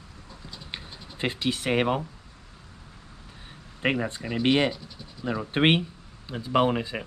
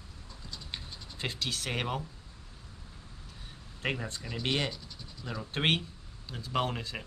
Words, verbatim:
fifty-seven. I think that's gonna be it. Little three. Let's bonus it.